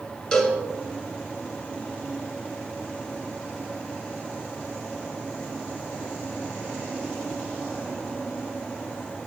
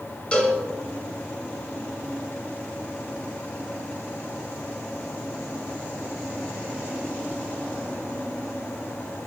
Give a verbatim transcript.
(no speech)